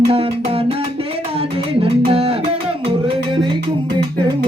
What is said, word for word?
நான் தானா தேடாதே நன்னா முருகனை கும்பிட்டு